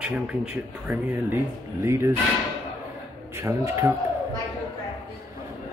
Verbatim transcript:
Championship, Premier League, Leaders, Challenge Cup.